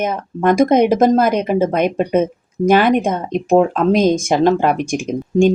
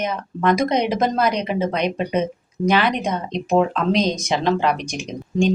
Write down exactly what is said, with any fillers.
മധു കൈടുപ്പന്മാരെ കണ്ട് ഭയപ്പെട്ട് ഞാനിതാ ഇപ്പോൾ അമ്മയെ ശരണം പ്രാപിച്ചിരിക്കുന്നു.